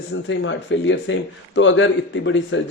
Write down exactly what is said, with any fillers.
Same, heart failure same. तो अगर इतनी बड़ी सर्जरी